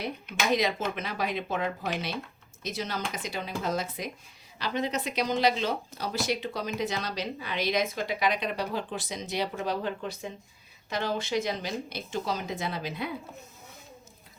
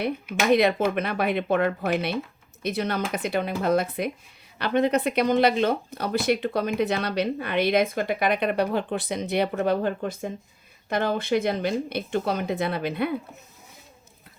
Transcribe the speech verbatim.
বাইরে আর পড়বে না, বাইরে পড়ার ভয় নাই, এই জন্য আমার কাছে এটা অনেক ভালো লাগছে। আপনাদের কাছে কেমন লাগলো অবশ্যই একটু কমেন্টে জানাবেন। আর এই রাইস কুকারটা কারা কারা ব্যবহার করছেন, যে আপুরা ব্যবহার করছেন তারা অবশ্যই জানবেন, একটু কমেন্টে জানাবেন। হ্যাঁ,